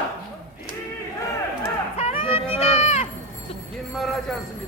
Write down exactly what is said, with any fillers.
사랑합니다. 빈말하지 않습니다.